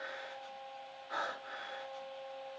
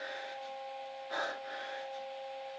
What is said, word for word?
(no speech)